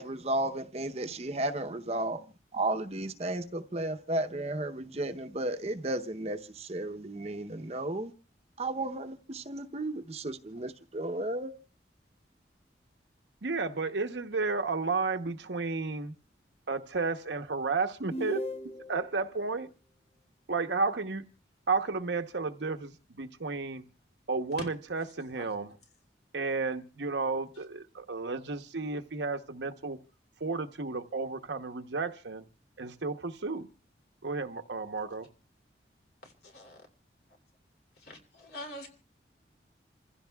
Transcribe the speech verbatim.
resolving things that she haven't resolved. All of these things could play a factor in her rejecting, but it doesn't necessarily mean a no. I one hundred percent agree with the sister, Mister Doyle. Yeah, but isn't there a line between a test and harassment at that point? Like, how can you, how can a man tell a difference between a woman testing him and, you know, let's just see if he has the mental fortitude of overcoming rejection and still pursue? Go ahead, uh, Margot.